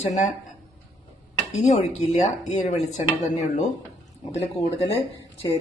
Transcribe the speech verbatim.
വെളിച്ചെണ്ണ ഇനി ഒഴിക്കില്ല, ഈ ഒരു വെളിച്ചെണ്ണ തന്നെയുള്ളൂ. അതിൽ കൂടുതൽ ചേരുവ